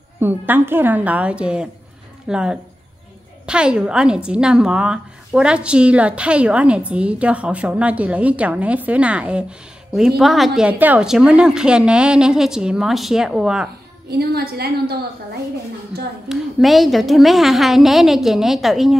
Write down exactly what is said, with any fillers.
tăng kia nó nói chứ là thay dù anh này chỉ nằm mà我đã chỉ là thay dù anh này chỉ cho họ số nó chỉ lấy chậu này xứ này vì bỏ hạt tiền tao chỉ muốn nâng khen nè nên thế chỉ mò xe ua mấy rồi thì mấy hai hai nè này chỉ nè tao in